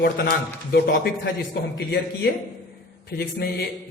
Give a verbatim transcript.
आवर्तनांक दो टॉपिक था जिसको हम क्लियर किए फिजिक्स में। ये